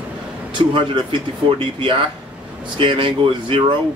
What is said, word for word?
two hundred fifty-four D P I. Scan angle is zero.